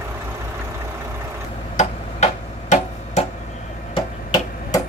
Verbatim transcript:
(no speech)